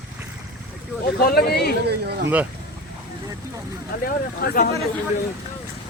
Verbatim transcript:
ਉਹ ਖੁੱਲ ਗਈ ਲੈ